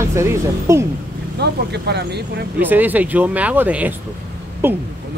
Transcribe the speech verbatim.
Se dice, ¡pum! No, porque para mí, por ejemplo... Y se dice, yo me hago de esto, ¡pum!